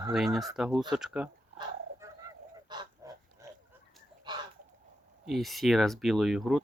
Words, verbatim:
глиняста гусочка. І сіра з білою грудкою.